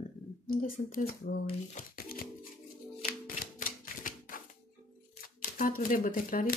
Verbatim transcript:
Nie sunt război. patru de băte clarificare.